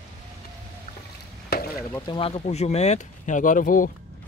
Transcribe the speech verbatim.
Galera, botei uma água pro jumento e agora eu vou